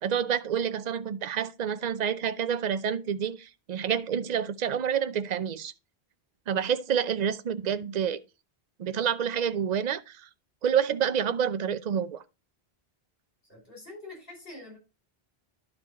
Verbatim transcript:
فتقعد بقى تقول لك اصل انا كنت حاسه مثلا ساعتها كذا فرسمت دي، يعني حاجات انت لو شفتيها اول مره كده ما تفهميش. فبحس لا الرسم بجد بيطلع كل حاجه جوانا، كل واحد بقى بيعبر بطريقته هو. بس انت بتحسي ان